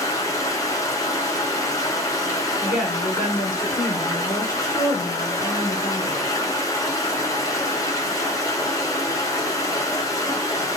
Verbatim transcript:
Again, we're going to between them more extraordinary and independent.